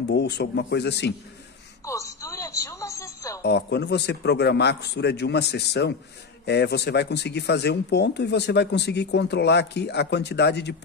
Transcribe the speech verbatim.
bolso, alguma coisa assim. Costura de uma seção. Ó, quando você programar a costura de uma seção, é, você vai conseguir fazer um ponto e você vai conseguir controlar aqui a quantidade de